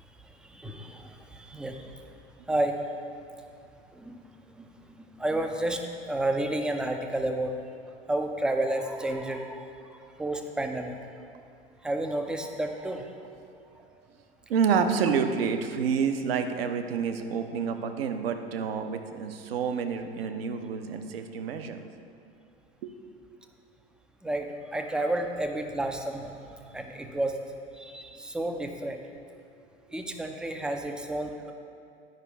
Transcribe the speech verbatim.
Yeah. Hi. I was just uh, reading an article about how travel has changed post pandemic. Have you noticed that too? Mm, absolutely. It feels like everything is opening up again, but uh, with uh, so many uh, new rules and safety measures. Right. I traveled a bit last summer and it was so different. Each country has its own